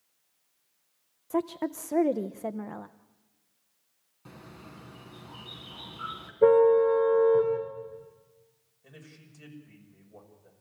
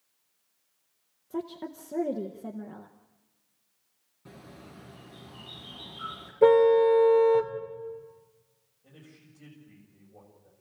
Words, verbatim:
Such absurdity, said Marilla.